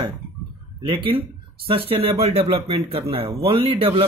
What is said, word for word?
है, लेकिन sustainable development करना है, ओनली डेवलप